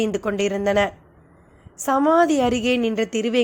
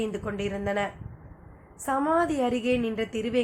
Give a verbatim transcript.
கொண்டிருந்தன. சமாதி அருகே நின்ற திருவே